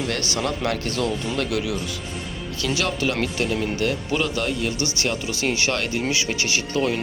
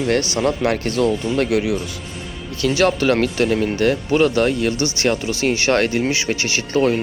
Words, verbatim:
ve sanat merkezi olduğunu da görüyoruz. İkinci Abdülhamit döneminde burada Yıldız Tiyatrosu inşa edilmiş ve çeşitli oyunlar